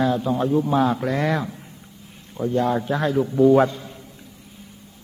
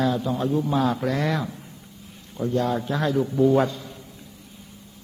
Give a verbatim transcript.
ต้องอายุมากแล้วก็อยากจะให้ลูกบวช